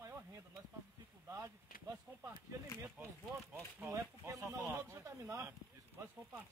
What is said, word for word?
maior renda, nós passamos dificuldade, nós compartilhamos alimento com os outros, posso, não é porque não, não, não deixa eu terminar, é, nós compartilhamos